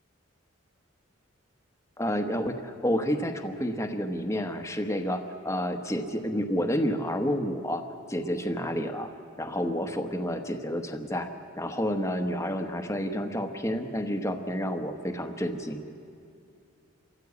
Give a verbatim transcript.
呃，要我我可以再重复一下这个谜面啊，是这个呃，姐姐女我的女儿问我姐姐去哪里了，然后我否定了姐姐的存在，然后呢，女儿又拿出来一张照片，但这照片让我非常震惊。